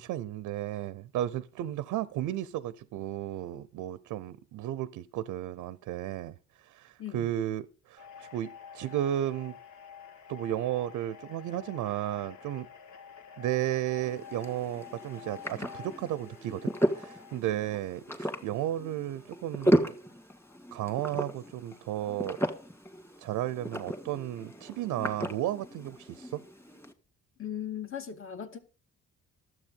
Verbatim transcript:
시간 있는데, 나 요새 좀 하나 고민이 있어가지고, 뭐 좀 물어볼 게 있거든, 너한테. 음, 그, 혹시 뭐, 이- 지금 또 뭐 영어를 좀 하긴 하지만, 좀 내 영어가 좀 이제 아- 아직 부족하다고 느끼거든? 근데 영어를 조금 강화하고 좀 더 잘하려면 어떤 팁이나 노하우 같은 게 혹시 있어? 음, 사실 나 같은